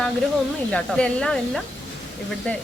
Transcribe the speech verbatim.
ആഗ്രഹമൊന്നും ഇല്ല കേട്ടോ. ഇതെല്ലാം എല്ലാം ഇവിടുത്തെ